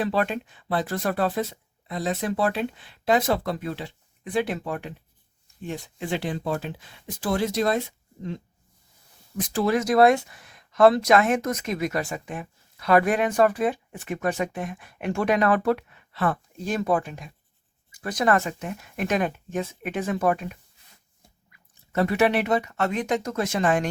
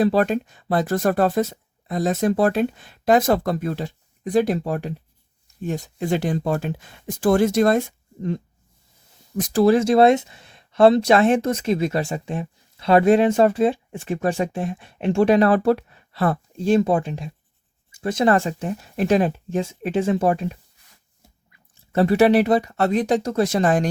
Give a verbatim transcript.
important? Microsoft Office uh, less important? Types of computer, is it important? Yes. Is it important? Storage device, storage device हम चाहें तो skip भी कर सकते हैं. हार्डवेयर एंड सॉफ्टवेयर स्किप कर सकते हैं. इनपुट एंड आउटपुट, हाँ ये इंपॉर्टेंट है, क्वेश्चन आ सकते हैं. Internet, yes it is important. Computer network, अभी तक तो क्वेश्चन आया नहीं.